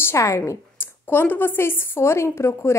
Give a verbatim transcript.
charme. Quando vocês forem procurar